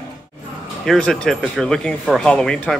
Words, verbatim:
Here's a tip if you're looking for Halloween time